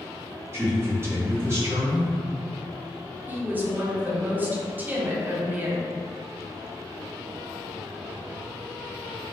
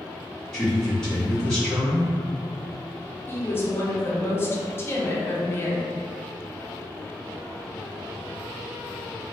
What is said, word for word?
Did he continue this journey? He was one of the most timid of men.